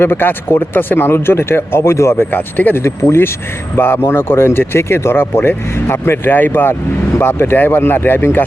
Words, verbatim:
এভাবে কাজ করতেছে মানুষজন, এটা অবৈধভাবে কাজ, ঠিক আছে। যদি পুলিশ বা মনে করেন যে চেকে ধরা পড়ে, আপনার ড্রাইভার বা আপনার ড্রাইভার না ড্রাইভিং কাজ